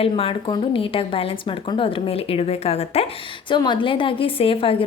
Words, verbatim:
ಮಾಡಿಕೊಂಡು ನೀಟಾಗಿ ಬ್ಯಾಲೆನ್ಸ್ ಮಾಡಿಕೊಂಡು ಅದ್ರ ಮೇಲೆ ಇಡಬೇಕಾಗತ್ತೆ. ಸೊ ಮೊದಲನೇದಾಗಿ ಸೇಫ್ ಆಗಿರೋ